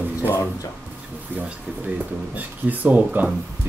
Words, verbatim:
そうあるじゃん。ちょっと持ってきましたけど、えっと色相環って